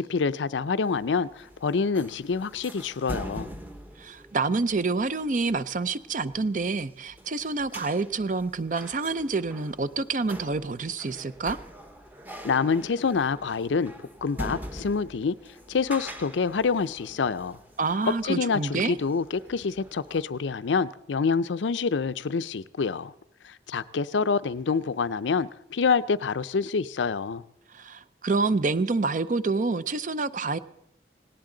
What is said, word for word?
레시피를 찾아 활용하면 버리는 음식이 확실히 줄어요. 남은 재료 활용이 막상 쉽지 않던데 채소나 과일처럼 금방 상하는 재료는 어떻게 하면 덜 버릴 수 있을까? 남은 채소나 과일은 볶음밥, 스무디, 채소 스톡에 활용할 수 있어요. 아, 그거 껍질이나 좋은데? 줄기도 깨끗이 세척해 조리하면 영양소 손실을 줄일 수 있고요. 작게 썰어 냉동 보관하면 필요할 때 바로 쓸 수 있어요. 그럼 냉동 말고도 채소나 과일